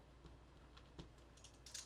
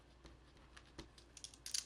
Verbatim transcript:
(no speech)